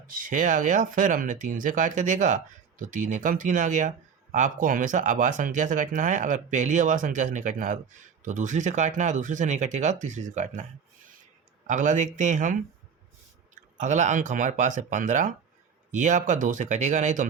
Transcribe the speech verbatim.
छः आ गया, फिर हमने तीन से काट के देखा तो तीन एकम तीन आ गया। आपको हमेशा आवाज संख्या से काटना है। अगर पहली आवाज संख्या से नहीं काटना है तो दूसरी से काटना है, दूसरी से नहीं कटेगा तो तीसरी से काटना है। अगला देखते हैं हम। अगला अंक हमारे पास है पंद्रह। ये आपका दो से कटेगा नहीं तो हम